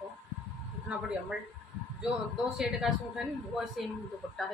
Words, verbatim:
तो इतना बढ़िया मल्ट जो दो सेट का सूट है ना वो सेम दुपट्टा है।